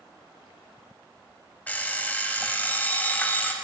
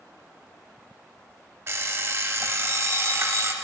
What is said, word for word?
(no speech)